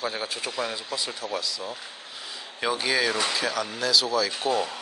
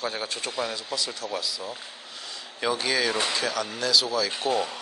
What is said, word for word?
제가 저쪽 방향에서 버스를 타고 왔어. 여기에 이렇게 안내소가 있고